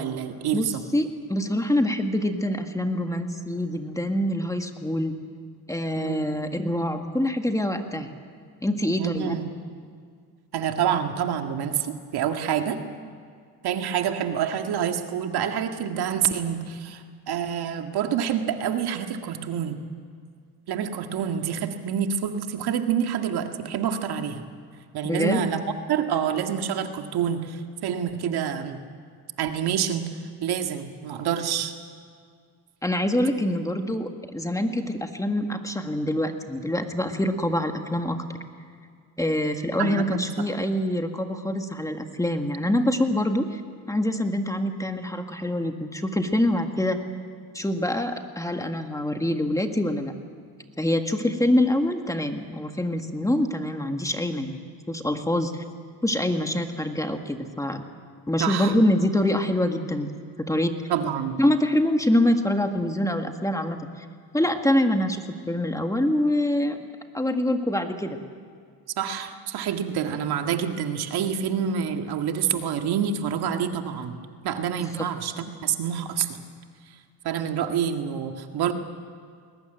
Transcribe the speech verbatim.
والّا إيه بالضبط؟ بُصّي، بصراحة أنا باحب جدًا أفلام رومانسي جدًا، الhigh school آآ الرعب، كل حاجة ليها وقتها. أنتِ إيه طيب؟ اهم. أنا طبعًا، طبعًا رومانسي دي أول حاجة، تاني حاجة باحب آه الحاجات الhigh school بقى، الحاجات في الdancing آآ برضه باحب أوي حاجات الكرتون، أفلام الكرتون دي خدت منّي طفولتي وخدت منّي لحد دلوقتي، باحب أفطر عليها، يعني لازم بجد؟ لمّا أفطر آه، لازم أشغّل كرتون، فيلم كده animation لازم، ما أقدرش. أنا عايزة أقول لِك إن برضه زمان كانت الأفلام أبشع من دلوقتي، يعني دلوقتي بقى في رقابة على الأفلام أكتر. آآ في الأول هي ما كانش في صح. أي رقابة خالص على الأفلام، يعني أنا باشوف برضه عندي مثلًا بنت عمي بتعمل حركة حلوة جدًا، تشوف الفيلم وبعد كده تشوف بقى هل أنا هاورّيه لولادي والّا لأ، فهي تشوف الفيلم الأول تمام، هو فيلم لسنّهم تمام، ما عنديش أي مانع، ما فيهوش ألفاظ، ما فيهوش أي مشاهد خارجة أو كده، فباشوف برضه صح، إن دي طريقة حلوة جدًا في طريقة إن هُم طبعًا. ما تحرمهمش إن هُم يتفرّجوا على التلفزيون أو الأفلام عامةً، فلأ تمام أنا هاشوف الفيلم الأول وأورّيه لكم بعد كده. صح، صح جدًا، أنا مع ده جدًا، مش أي فيلم الأولاد الصغيّرين يتفرّجوا عليه طبعًا، لأ ده ما بالضبط. ينفعش، ده مش مسموح أصلًا، فأنا من رأيي إنه برضه